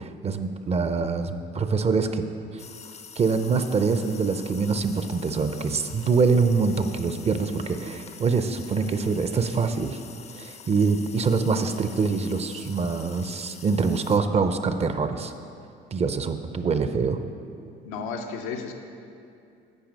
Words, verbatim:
las, las profesores que, que dan más tareas de las que menos importantes son, que duelen un montón que los pierdas porque, oye, se supone que eso, esto es fácil. Y, y son los más estrictos y los más entrebuscados para buscarte errores. Dios, eso duele feo. No, es que es eso.